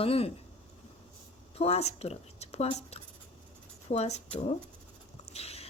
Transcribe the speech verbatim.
이거는 포화습도라고 했죠. 포화습도. 포화습도.